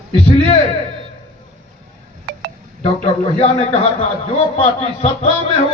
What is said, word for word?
इसलिए डॉक्टर लोहिया ने कहा था जो पार्टी सत्ता में हो